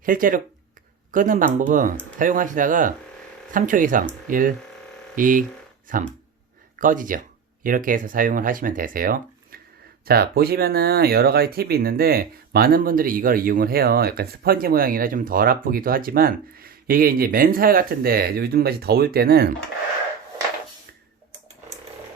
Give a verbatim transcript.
실제로 끄는 방법은 사용하시다가 삼 초 이상 일, 이, 삼 꺼지죠. 이렇게 해서 사용을 하시면 되세요. 자, 보시면은 여러가지 팁이 있는데 많은 분들이 이걸 이용을 해요. 약간 스펀지 모양이라 좀 덜 아프기도 하지만 이게 이제 맨살 같은데 요즘같이 더울 때는